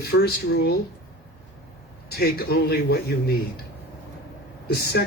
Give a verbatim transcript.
First rule, take only what you need. The second